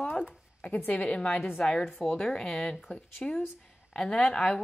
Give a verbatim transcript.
log. I can save it in my desired folder and click choose, and then I will